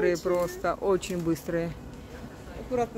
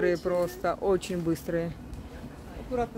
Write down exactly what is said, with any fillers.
Просто очень быстрые. Аккуратно.